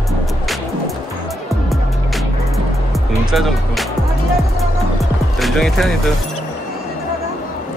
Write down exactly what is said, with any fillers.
我们在这，等于这一天你都。